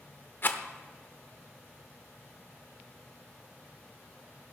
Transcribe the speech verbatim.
(no speech)